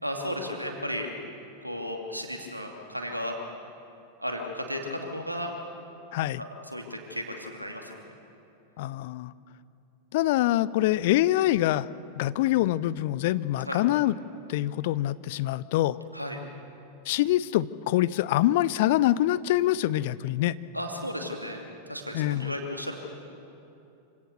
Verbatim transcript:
あ、そうですね。やっぱり、こう、私立のお金があるご家庭とかの方が、はい。あ、そういった傾向に少なりますね。ああ。ただ、これ エーアイ が学業の部分を全部賄うっていうことになってしまうと、はい。私立と公立あんまり差がなくなっちゃいますよね、逆にね。あ、そうですよね。確かにちょっとおん。りょうおっしゃる